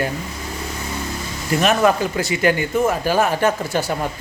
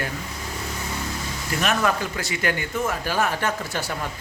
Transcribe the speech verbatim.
Dengan wakil presiden itu adalah ada kerjasama